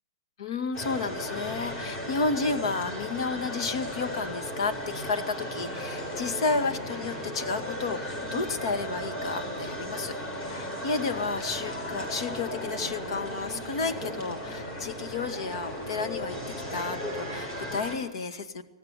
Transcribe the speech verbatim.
うーん、そうなんですね。日本人はみんな同じ宗教観ですかって聞かれたとき、実際は人によって違うことをどう伝えればいいか悩みます。家では宗教宗教的な習慣は少ないけど、地域行事やお寺には行ってきたと具体例で説